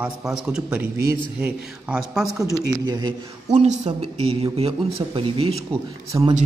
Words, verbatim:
आसपास का जो परिवेश है, आसपास का जो एरिया है, उन सब एरिया को या उन सब परिवेश को समझ